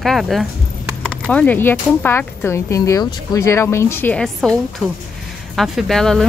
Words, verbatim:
Cada. Olha, e é compacto, entendeu? Tipo, geralmente é solto. A Fibela